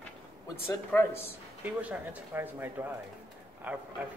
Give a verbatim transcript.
with Sid Price. He was trying to enterprise my drive. I, I